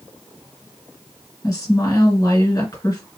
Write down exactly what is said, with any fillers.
A smile lighted up her